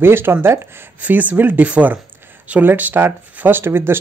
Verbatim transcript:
Based on that, fees will differ. So let's start first with the